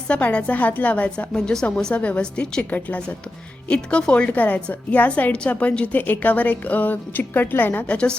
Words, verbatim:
पाण्याचा हात लावायचा म्हणजे समोसा व्यवस्थित चिकटला जातो. इतकं फोल्ड करायचं. या साईडचं आपण जिथे एकावर एक चिकटलाय ना त्याच्या